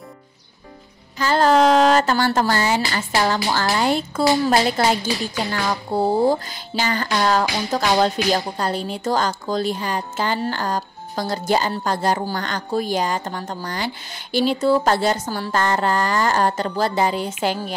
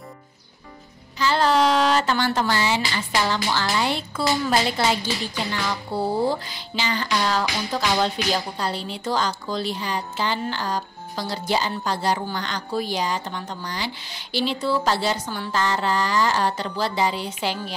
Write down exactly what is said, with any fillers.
Halo teman-teman, assalamualaikum, balik lagi di channelku. Nah, uh, untuk awal video aku kali ini tuh aku lihatkan uh, pengerjaan pagar rumah aku ya teman-teman. Ini tuh pagar sementara uh, terbuat dari seng ya.